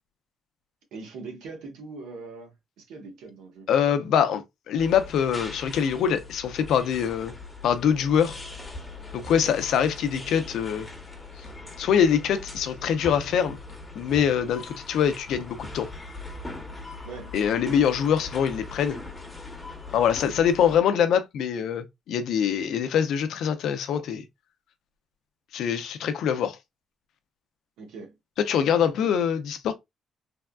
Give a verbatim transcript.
Et ils font des cuts et tout. euh, Est-ce qu'il y a des cuts dans le jeu? Euh, bah, en- les maps euh, sur lesquelles ils roulent elles sont faites par des euh, par d'autres joueurs. Donc ouais, ça, ça arrive qu'il y ait des cuts. euh, Soit il y a des cuts, ils sont très durs à faire, mais euh, d'un autre côté, tu vois, tu gagnes beaucoup de temps. Ouais. Et euh, les meilleurs joueurs, souvent, ils les prennent. Enfin, voilà, ça, ça dépend vraiment de la map, mais euh, il y a des, il y a des phases de jeu très intéressantes et c'est c'est très cool à voir. Ok. Toi, tu regardes un peu euh, d'e-sport?